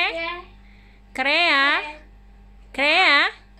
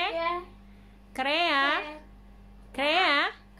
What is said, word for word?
Keren ya? Keren ya?